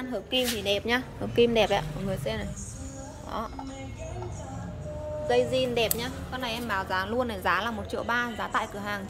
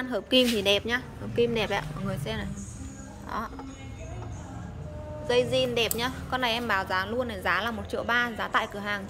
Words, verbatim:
hợp kim thì đẹp nhá, hợp kim đẹp đấy ạ, mọi người xem này. Đó. Dây jean đẹp nhá. Con này em báo giá luôn này, giá là một triệu ba, giá tại cửa hàng